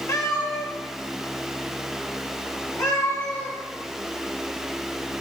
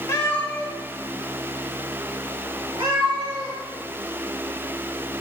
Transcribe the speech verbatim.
(no speech)